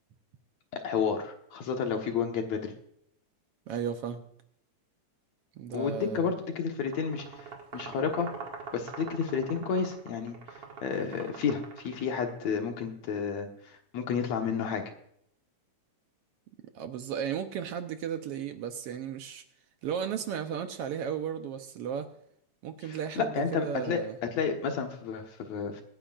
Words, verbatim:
حوار، خاصة لو في جوان جت بدري. ايوه فاهم. ده والدكة برضو، دكة الفرقتين مش مش خارقة، بس دكة الفرقتين كويس يعني. آه، فيها في في حد ممكن ت... ممكن يطلع منه حاجة. بالظبط، يعني ممكن حد كده تلاقيه، بس يعني مش اللي هو الناس ما يعتمدش عليها قوي برضه، بس اللي هو ممكن تلاقي لا حد يعني انت كده. هتلاقي هتلاقي مثلا في في في